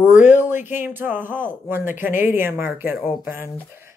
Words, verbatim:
really came to a halt when the Canadian market opened.